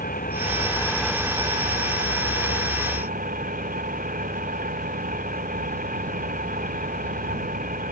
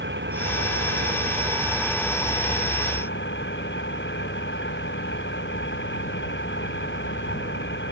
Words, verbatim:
(no speech)